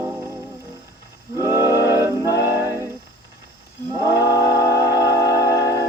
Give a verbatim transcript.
Good night, my